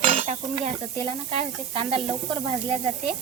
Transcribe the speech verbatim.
तेल टाकून घ्यायचं. तेलानं काय होते, कांदा लवकर भाजल्या जाते